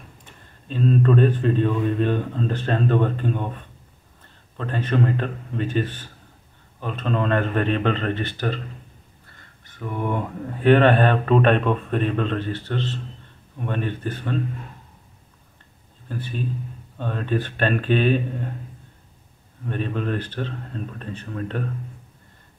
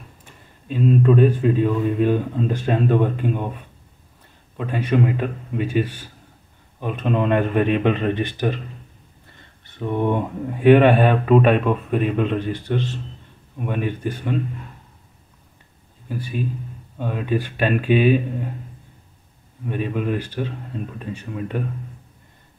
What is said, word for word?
In today's video we will understand the working of potentiometer, which is also known as variable resistor. So here I have two type of variable resistors. One is this one, you can see uh, it is ten K variable resistor and potentiometer,